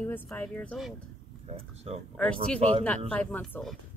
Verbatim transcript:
He was five years old. Okay, so or excuse me, not five months old.